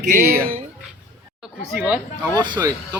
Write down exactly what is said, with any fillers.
খুশি বল? অবশ্যই।